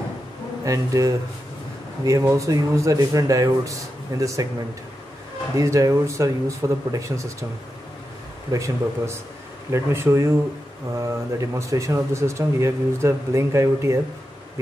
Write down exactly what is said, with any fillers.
and uh, we have also used the different diodes in this segment. These diodes are used for the protection system, protection purpose. Let me show you uh, the demonstration of the system. We have used the Blink IoT app